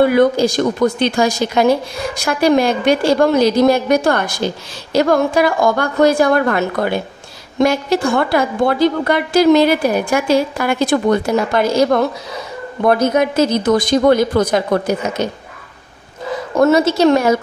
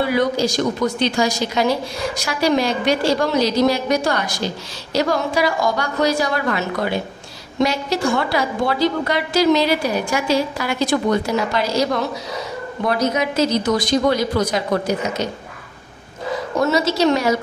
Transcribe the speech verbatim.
লোক এসে উপস্থিত হয় সেখানে, সাথে ম্যাকবেথ এবং লেডি ম্যাকবেথও আসে এবং তারা অবাক হয়ে যাওয়ার ভান করে। ম্যাকবেথ হঠাৎ বডিগার্ডদের মেরে দেয় যাতে তারা কিছু বলতে না পারে এবং বডিগার্ডদেরই দোষী বলে প্রচার করতে থাকে। অন্যদিকে ম্যাল